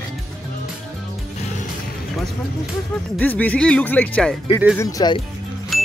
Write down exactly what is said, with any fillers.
बस बस बस बस बस. This basically looks like chai. It isn't chai.